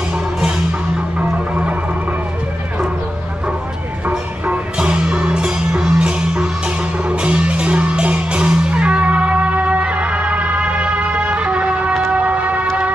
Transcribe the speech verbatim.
(no speech)